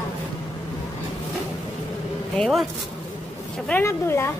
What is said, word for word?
Ayo. Syukran Abdullah.